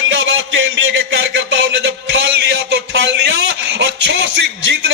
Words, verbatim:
औरंगाबाद के एनडीए के कार्यकर्ताओं ने जब ठान लिया तो ठान लिया और छह सीट जीतने